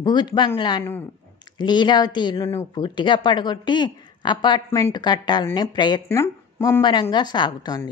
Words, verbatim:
భూత్ బంగ్లాను, లీలావతి ఇల్లును పూర్తిగా పడగొట్టి అపార్ట్మెంట్ కట్టాలనే ప్రయత్నం ముమ్మరంగా సాగుతోంది.